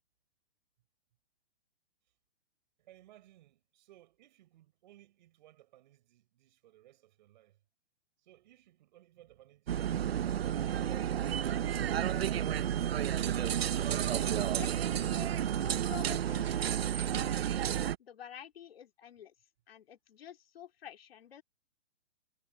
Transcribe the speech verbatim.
Can you imagine? So, if you could only eat one Japanese di- dish for the rest of your life, so if you could only eat one Japanese dish, I don't think it went. Oh yeah, it The variety is endless and it's just so fresh and